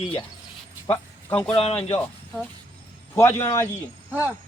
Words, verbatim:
Iya, Pak, kamu kurang aja. Hah? Buat jual lagi. Hah?